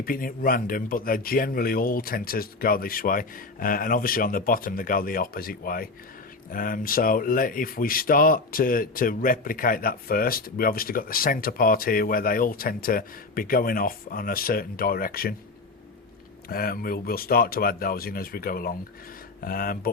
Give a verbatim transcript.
keeping it random, but they generally all tend to go this way, uh, and obviously on the bottom they go the opposite way. Um, so let, if we start to, to replicate that first, we obviously got the centre part here where they all tend to be going off on a certain direction. Um, we'll, we'll start to add those in as we go along. Um, but